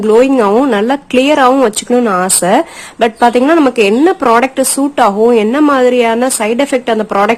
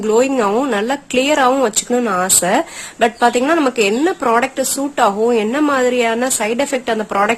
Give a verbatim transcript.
க்ளோயிங்காவும் நல்லா கிளியராவும் வச்சுக்கணும்னு ஆசை. பட் பாத்தீங்கன்னா நமக்கு என்ன ப்ராடக்ட் சூட் ஆகும், என்ன மாதிரியான சைட் எஃபெக்ட் அந்த ப்ராடக்ட்